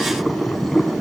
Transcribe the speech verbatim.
(no speech)